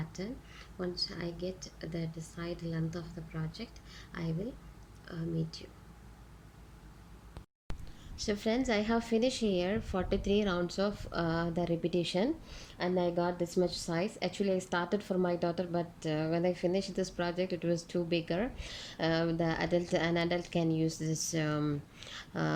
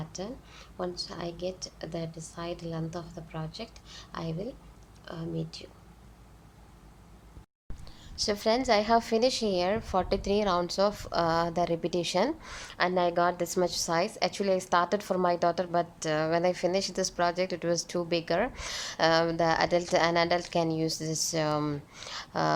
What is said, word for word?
pattern. Once I get the desired length of the project, I will uh, meet you. So friends, I have finished here forty-three rounds of uh, the repetition, and I got this much size. Actually I started for my daughter, but uh, when I finished this project it was too bigger. Um, the adult an adult can use this um, uh,